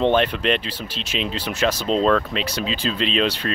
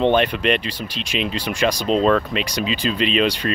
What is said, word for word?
life a bit, do some teaching, do some Chessable work, make some YouTube videos for